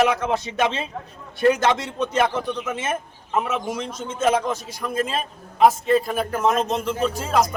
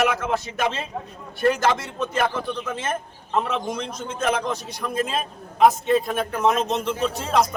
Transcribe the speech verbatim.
এলাকাবাসীর দাবি, সেই দাবির প্রতি একত্রতা নিয়ে আমরা ভূমিহীন সমিতি এলাকাবাসীকে সঙ্গে নিয়ে আজকে এখানে একটা মানববন্ধন করছি রাস্তা